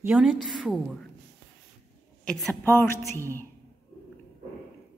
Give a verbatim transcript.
Unit four. It's a party.